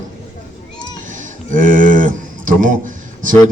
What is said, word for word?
Тому сьогодні